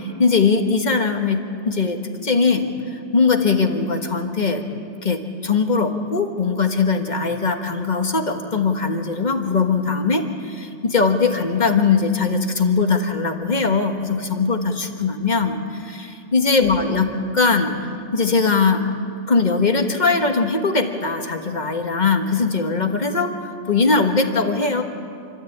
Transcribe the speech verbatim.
인제 이 이 사람의 인제 특징이 뭔가 되게 뭔가 저한테 이렇게 정보를 얻고 뭔가 제가 인제 아이가 방과 후 수업이 어떤 거 가는지를 막 물어본 다음에 "이제 어디 간다." 그러면 이제 자기가 그 정보를 다 달라고 해요. 그래서 그 정보를 다 주고 나면 이제 막 약간 이제 제가 "그럼 여기를 트라이를 좀 해 보겠다." 자기가 아이랑. 그래서 이제 연락을 해서 뭐 이날 오겠다고 해요.